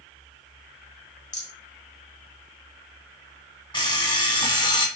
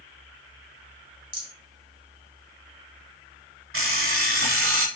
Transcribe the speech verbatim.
(no speech)